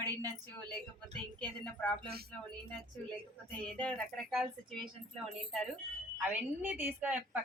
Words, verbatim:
పడినచ్చు, లేకపోతే ఇంకేదైనా ప్రాబ్లమ్స్లో ఉండినచ్చు, లేకపోతే ఏదైనా రకరకాల సిచ్యువేషన్స్లో ఉండింటారు. అవన్నీ తీసుకొని